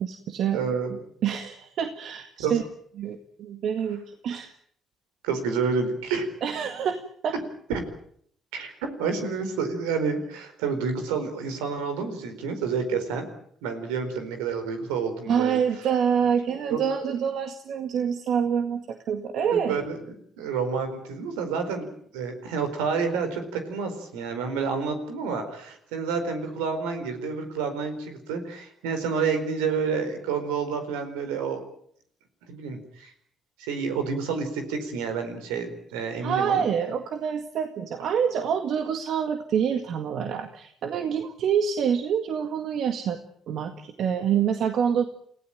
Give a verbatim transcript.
Koskoca Evet. şey, Nasıl? denedik. Koskoca öyledik. Ama şimdi biz yani tabii duygusal insanlar olduğumuz için ikimiz, özellikle sen. Ben biliyorum senin ne kadar duygusal olduğunu dair. Hayda, gene Çok döndü dolaştı benim duygusallığıma takıldı. Ee, ben romantizm sen zaten e, o tarihler çok takılmazsın yani ben böyle anlattım ama senin zaten bir kulağından girdi öbür kulağından çıktı. Yani sen oraya gidince böyle Kongol'da falan böyle o ne bileyim şeyi o duygusal hissedeceksin yani ben şey e, eminim ona. hayır, o kadar hissetmeyeceğim. Ayrıca o duygusallık değil tam olarak. Ya böyle gittiğin şehrin ruhunu yaşatmak. Ee, hani mesela Gondo